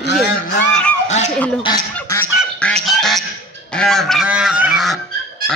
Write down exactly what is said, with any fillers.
ये लो